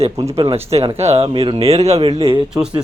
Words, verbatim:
పుంజు పిల్ల నచ్చితే కనుక మీరు నేరుగా వెళ్ళి చూసి